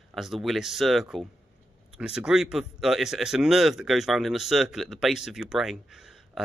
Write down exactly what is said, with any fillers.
as the Willis circle. And it's a group of, uh, it's, it's a nerve that goes round in a circle at the base of your brain.